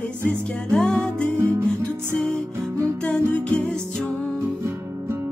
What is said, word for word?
Les escalader toutes ces montagnes de questions.